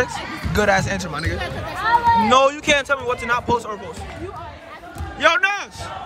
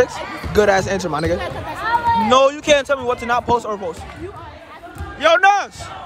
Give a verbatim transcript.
Good ass answer, my nigga. No, you can't tell me what to not post or post. Yo, Nugs!